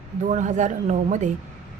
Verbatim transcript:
दोन हजार नऊमध्ये